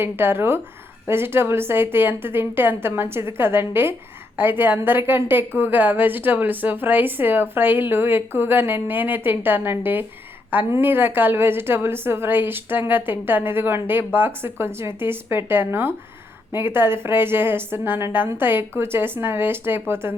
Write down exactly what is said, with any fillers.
తింటారు. వెజిటబుల్స్ అయితే ఎంత తింటే అంత మంచిది కదండి. అయితే అందరికంటే ఎక్కువగా వెజిటబుల్స్ ఫ్రైస్ ఫ్రైలు ఎక్కువగా నేను నేనే తింటానండి. అన్ని రకాల వెజిటబుల్స్ ఫ్రై ఇష్టంగా తింటాను. ఇదిగోండి బాక్స్ కొంచెం తీసి పెట్టాను, మిగతాది ఫ్రై చేసేస్తున్నానండి. అంతా ఎక్కువ చేసినా వేస్ట్ అయిపోతుంది.